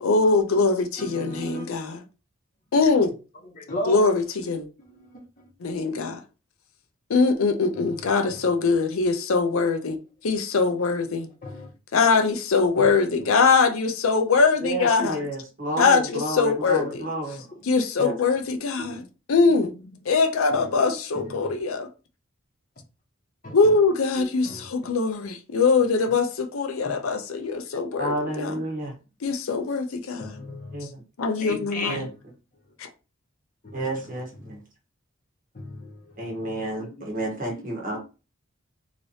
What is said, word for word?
Oh, glory to your name, God. Mm. Glory to your name, God. Mm-mm-mm-mm. God is so good. He is so worthy. He's so worthy. God, he's so worthy. God, you're so worthy, yes, God. Yes. Glory, God, you're glory, so glory, worthy. Glory. You're so yes. worthy, God. Mm. Oh, God, you're so glory. You're so worthy, God. You're so worthy, God. Amen. Yes, yes, yes. Amen. Amen. Thank you, uh,